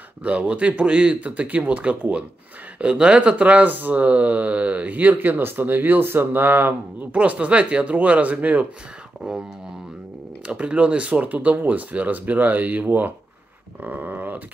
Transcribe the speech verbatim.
Да, вот, и, и таким вот, как он. На этот раз э, Гиркин остановился на... Просто, знаете, я другой раз имею э, определенный сорт удовольствия, разбирая его э,